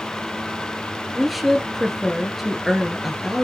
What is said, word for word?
We should prefer to earn a thousand